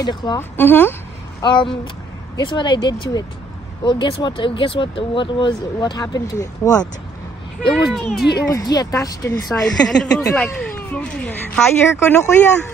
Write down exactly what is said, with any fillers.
The claw. Mm-hmm. Um, guess what I did to it? Well, guess what? Guess what? What was? What happened to it? What? It was de it was detached inside, and it was like floating around. Higher ko no kuya.